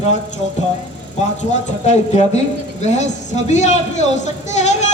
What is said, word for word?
चौथा, पांचवा, छठा इत्यादि, वह सभी आठवें हो सकते हैं।